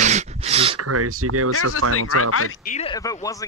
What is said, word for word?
Jesus Christ, you gave us a final topic. I'd eat it if it wasn't